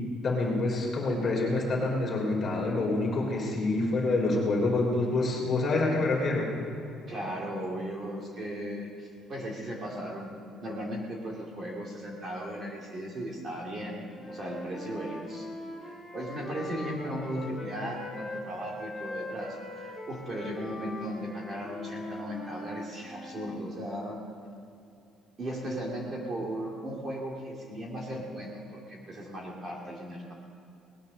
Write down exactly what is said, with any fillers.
También pues como el precio no está tan desorbitado, lo único que sí fue lo de los juegos, vos, vos, vos, vos sabes a qué me refiero. Claro, obvio, es que, pues ahí sí se pasaron. Normalmente, pues los juegos sesenta dólares y eso, y está bien. O sea, el precio de ellos, pues me parece bien para un juego triple A con tanto trabajo y todo detrás. Uf, pero llegó un momento donde pagar ochenta, noventa dólares sí es absurdo, o sea, y especialmente por un juego que si bien va a ser bueno, porque pues es Mario Kart al fin y al cabo,